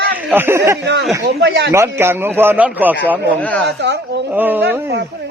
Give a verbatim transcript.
นอนกลางหลวงพ่อนอนขวากสององค์สององค์